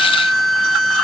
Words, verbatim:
(no speech)